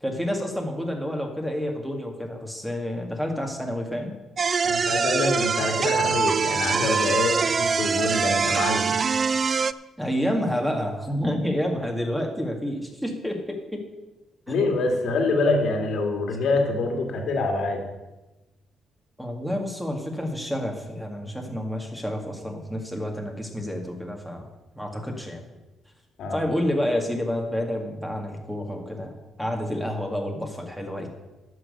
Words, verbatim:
كان في ناس اصلا موجوده اللي هو لو كده ايه ياخدوني وكده، بس آه، دخلت على الثانوي فاهم. لا لا لا، انت كده حريف يعني، عشر دقايق تقول انت معلم. ايامها بقى ايامها دلوقتي مفيش ليه بس؟ خلي بالك يعني لو رجعت برضك هتلعب عادي. والله بص، هو الفكره في الشغف يعني، انا شايف انه مبقاش في شغف اصلا، وفي نفس الوقت انا جسمي زاد وكده فما اعتقدش يعني. طيب اه. قول لي بقى يا سيدي بقى، بعيدا بقى عن الكوره وكده، قعده القهوه بقى والبفه الحلوه دي.